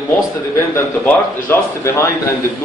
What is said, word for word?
Most dependent part just behind and